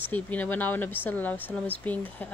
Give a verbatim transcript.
sleep. You know, when our Nabi Sallallahu Alaihi Wasallam was being